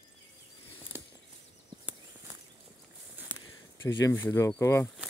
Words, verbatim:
Przejdziemy się dookoła.